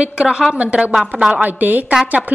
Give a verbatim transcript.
Krahop មិនត្រូវបានផ្ដល់ឲ្យទេការចាប់